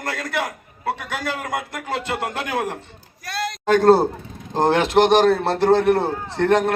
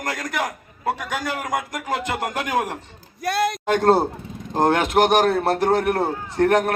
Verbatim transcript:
కనుక ఒక గంగాధర మాటతో క్లోజ్ చేద్దాం. ధన్యవాదాలు. నాయకులు వెస్ట్ గోదావరి మంత్రివర్యులు శ్రీరంగ